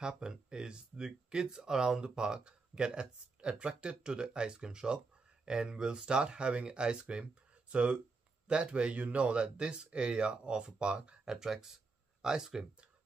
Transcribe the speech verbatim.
happen is the kids around the park get at attracted to the ice cream shop and will start having ice cream. So that way you know that this area of a park attracts ice cream.